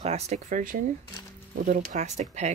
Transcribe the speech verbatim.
plastic version, a little plastic peg.